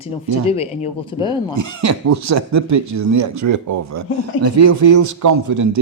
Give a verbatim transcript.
enough yeah. to do it and you'll go to Burnley. Yeah, we'll send the pictures and the X-ray over. Right. And if he feels confident